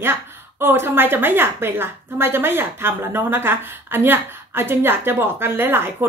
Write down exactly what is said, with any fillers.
เนี่ยโอ้ทำไมจะไม่อยากเป็นล่ะทำไมจะไม่อยากทำล่ะเนาะนะคะอันเนี้ยอาจจะอยากจะบอกกันหลายๆคน